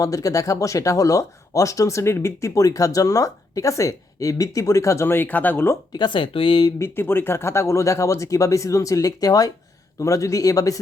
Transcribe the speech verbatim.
আমাদেরকে দেখাবো সেটা হলো অষ্টম শ্রেণীর বৃত্তি পরীক্ষার জন্য, ঠিক আছে, এই বৃত্তি পরীক্ষার জন্য এই খাতাগুলো, ঠিক আছে। তো এই বৃত্তি পরীক্ষার খাতাগুলো দেখাবো যে কীভাবে সৃজনশীল লিখতে হয়। তোমরা যদি এভাবে